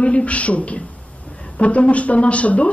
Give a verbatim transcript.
были в шоке, потому что наша дочь